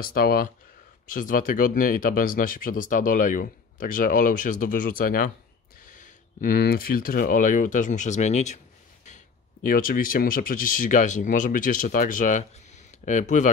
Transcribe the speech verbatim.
stała przez dwa tygodnie i ta benzyna się przedostała do oleju. Także olej już jest do wyrzucenia. Filtr oleju też muszę zmienić. I oczywiście muszę przeczyścić gaźnik. Może być jeszcze tak, że pływa